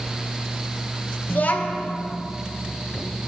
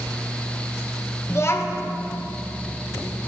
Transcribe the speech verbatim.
Game.